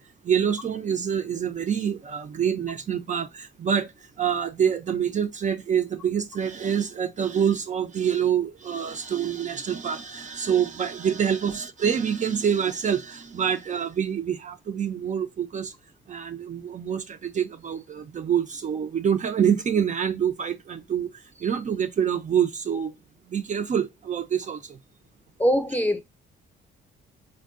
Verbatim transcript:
Yellowstone is a, is a very uh, great national park, but uh, the the major threat is the biggest threat is uh, the wolves of the Yellowstone National Park. So, by, with the help of spray, we can save ourselves, but uh, we we have to be more focused and more, more strategic about uh, the wolves. So we don't have anything in hand to fight and to you know to get rid of wolves. So be careful about this also. Okay,